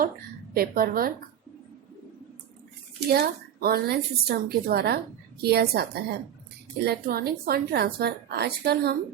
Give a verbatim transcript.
Paper work या online system के द्वारा किया जाता है। इलेक्ट्रॉनिक फंड ट्रांसफ़र आजकल हम